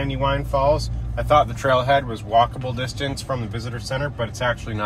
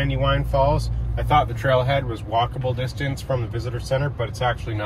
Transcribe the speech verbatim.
Brandywine Falls. I thought the trailhead was walkable distance from the visitor center, but it's actually not.